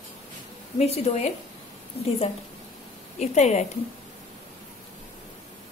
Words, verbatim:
মিষ্টি দইয়ের ডেজার্ট, ইফতারের আইটেম।